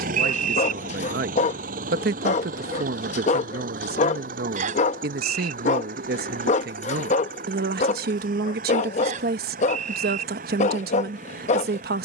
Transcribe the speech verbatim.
Why is my life? But I thought that the form of the thing known is unknown in the same mode as anything known. In the latitude and longitude of this place, observed that young gentleman as they passed